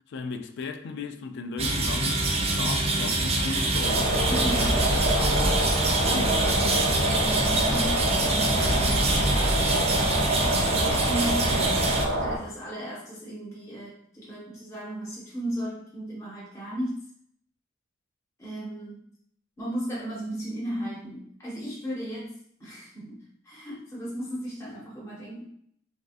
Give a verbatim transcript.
zu einem Experten wirst und den Leuten sagst, was ich Als allererstes irgendwie äh, den Leuten zu sagen, was sie tun sollten, bringt immer halt gar nichts. Ähm, man muss dann immer so ein bisschen innehalten. Also ich würde jetzt, so das muss man sich dann einfach immer denken.